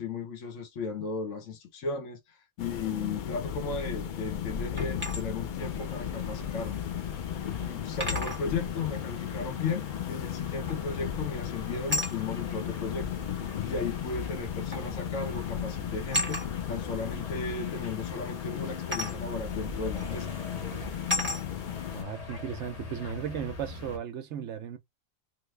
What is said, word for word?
soy muy juicioso estudiando las instrucciones y trato como de, de entender que tener un tiempo para capacitarme. Se acabó el proyecto, me calificaron bien y en el siguiente proyecto me ascendieron y fui monitor de proyecto. Y ahí pude tener personas a cargo, capacité gente, tan solamente teniendo solamente una experiencia laboral dentro de la empresa. Ah, qué interesante. Pues imagínate que a mí me pasó algo similar en,